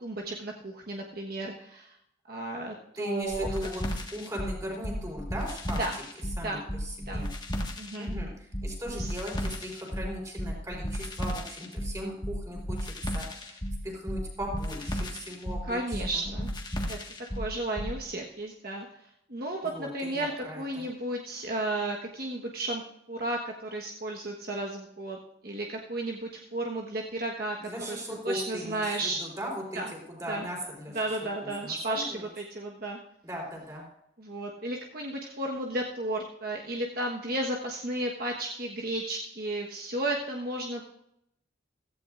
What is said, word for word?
тумбочек на кухне, например, а, Ты имеешь в то виду вот кухонный гарнитур, да, Да, шкафчики сами да, по да. себе? Мгм. Мгм. И что же делать, если их ограниченное количество? В общем-то, всем в кухню хочется впихнуть побольше всего обычно. Конечно, это такое желание у всех есть, да. Ну вот, Вот, и я например, про это. какую-нибудь, а, какие-нибудь шампура, которые используются раз в год, или какую-нибудь форму для пирога, Для которую ты шашлыков точно ты имеешь в знаешь. виду, да, вот Да, эти, куда да, мясо для шашлыков да-да-да-да, шпажки вот насаливать? эти вот, да. Да-да-да. Вот. Или какую-нибудь форму для торта, или там две запасные пачки гречки. Всё это можно